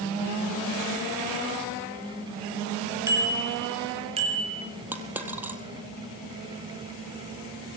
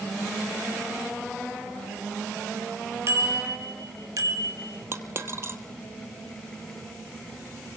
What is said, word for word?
(no speech)